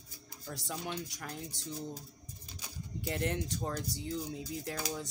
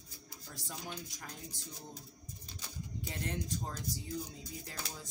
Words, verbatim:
or someone trying to get in towards you. Maybe there was